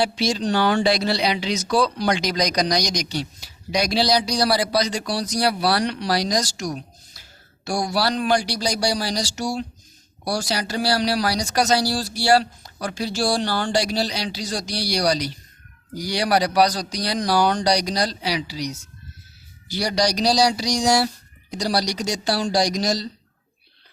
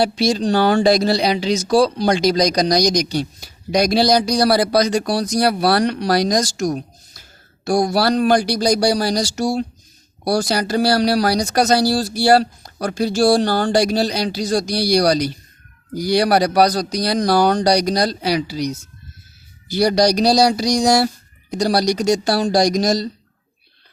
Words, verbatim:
फिर non diagonal entries को multiply करना है। ये देखें डायगोनल एंट्रीज हमारे पास इधर कौन सी हैं, वन माइनस टू, तो one multiply by minus two और सेंटर में हमने माइनस का साइन यूज़ किया। और फिर जो नॉन डायगोनल एंट्रीज़ होती हैं ये वाली, ये हमारे पास होती हैं नॉन डायगोनल एंट्रीज़। ये डायगोनल एंट्रीज़ हैं, इधर मैं लिख देता हूँ डायगोनल